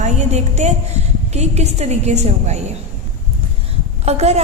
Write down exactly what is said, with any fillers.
आइए देखते हैं कि किस तरीके से होगा ये। अगर